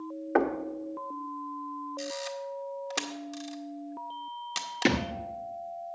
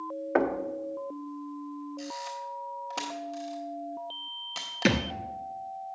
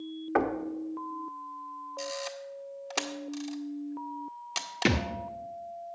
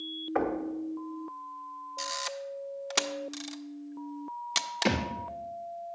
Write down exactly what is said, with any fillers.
(no speech)